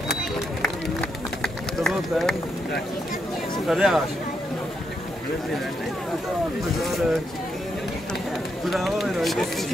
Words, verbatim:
To byl ten? Tadeáš. To dávali, no,